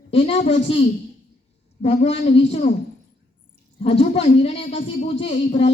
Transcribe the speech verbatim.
એના પછી ભગવાન વિષ્ણુ હજુ પણ હિરણ્યકશિપુ છે એ